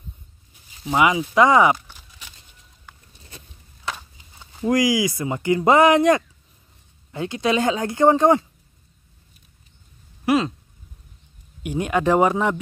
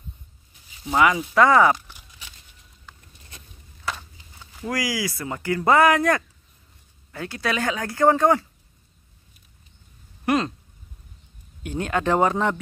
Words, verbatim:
Mantap. Wih, semakin banyak. Ayo kita lihat lagi kawan-kawan. Hmm, ini ada warna biru.